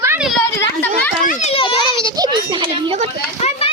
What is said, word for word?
পানি লড়ি রাখতাম না।